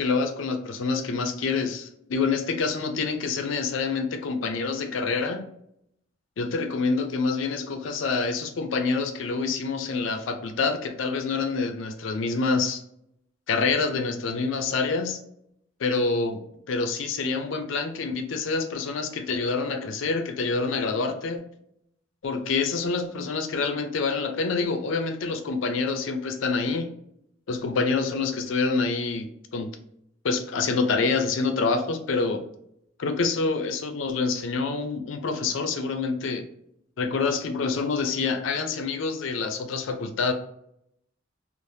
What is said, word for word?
que lo hagas con las personas que más quieres. Digo, en este caso no tienen que ser necesariamente compañeros de carrera. Yo te recomiendo que más bien escojas a esos compañeros que luego hicimos en la facultad, que tal vez no eran de nuestras mismas carreras, de nuestras mismas áreas, pero, pero sí sería un buen plan que invites a esas personas que te ayudaron a crecer, que te ayudaron a graduarte, porque esas son las personas que realmente valen la pena. Digo, obviamente los compañeros siempre están ahí, los compañeros son los que estuvieron ahí con, pues, haciendo tareas, haciendo trabajos, pero creo que eso, eso nos lo enseñó un, un profesor. Seguramente recuerdas que el profesor nos decía, háganse amigos de las otras facultades.